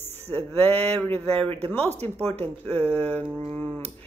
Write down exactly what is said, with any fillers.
very, very, the most important um,